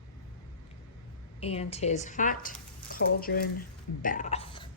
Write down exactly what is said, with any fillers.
and his hot cauldron bath.